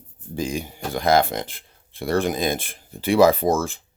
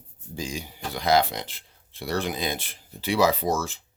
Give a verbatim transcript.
B is a half inch. So there's an inch. The two by fours